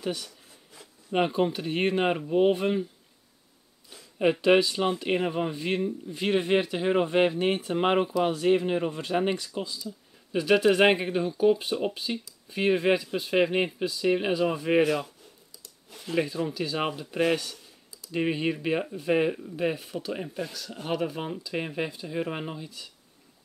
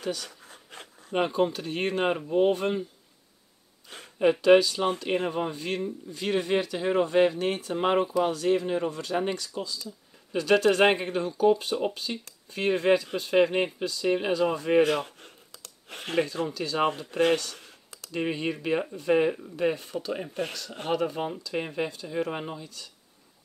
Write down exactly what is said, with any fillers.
Dus dan komt er hier naar boven uit Duitsland een van vierenveertig euro vijfennegentig, maar ook wel zeven euro verzendingskosten. Dus dit is denk ik de goedkoopste optie. vierenveertig plus vijfennegentig plus zeven is ongeveer, ja, ligt rond diezelfde prijs die we hier bij, bij Photo Impacts hadden van tweeënvijftig euro en nog iets.